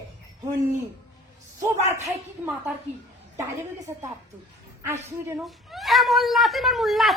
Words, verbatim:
হন্নি সোবার খাই কি মাতার কি ডাইরেক্ট গেছে তাপ তো আসমি রেনো এমন লাতে মার মুল্লা